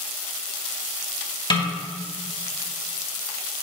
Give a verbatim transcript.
(no speech)